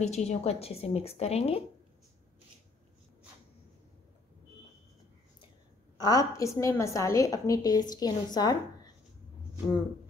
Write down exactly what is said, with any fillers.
सभी चीज़ों को अच्छे से मिक्स करेंगे। आप इसमें मसाले अपनी टेस्ट के अनुसार